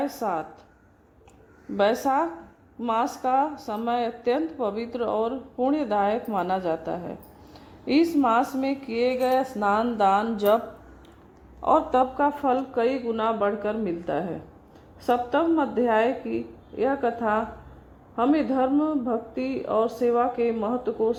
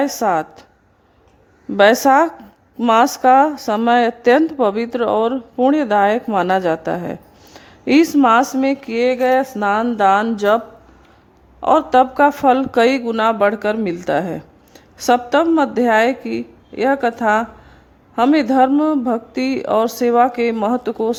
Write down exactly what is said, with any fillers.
सात बैसाख मास का समय अत्यंत पवित्र और पुण्यदायक माना जाता है। इस मास में किए गए स्नान, दान, जप और तप का फल कई गुना बढ़कर मिलता है। सप्तम अध्याय की यह कथा हमें धर्म, भक्ति और सेवा के महत्व को